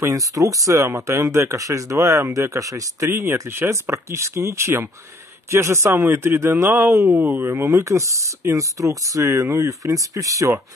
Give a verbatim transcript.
по инструкциям от эй эм ди шесть два и эй эм ди шесть три не отличается практически ничем. Те же самые три дэ нау, эм эм икс инструкции, ну и в принципе все.